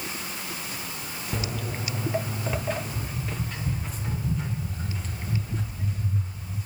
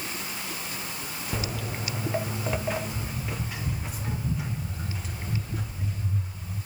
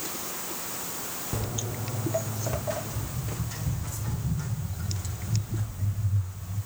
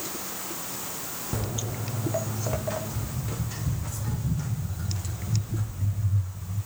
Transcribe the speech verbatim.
(no speech)